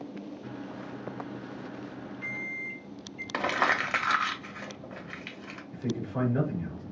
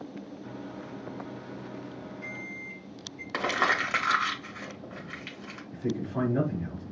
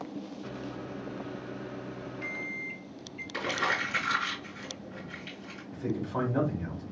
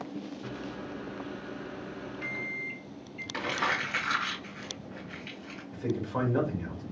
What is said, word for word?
If they could find nothing else.